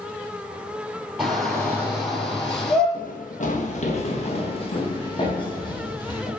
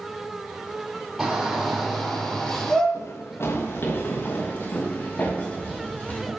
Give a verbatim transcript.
(no speech)